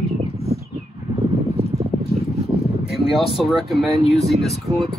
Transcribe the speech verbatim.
And we also recommend using this coolant